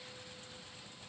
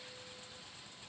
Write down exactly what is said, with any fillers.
(no speech)